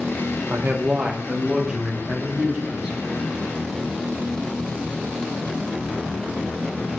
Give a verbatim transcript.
I have life and luxury and amusements.